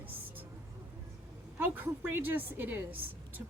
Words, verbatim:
How courageous it is to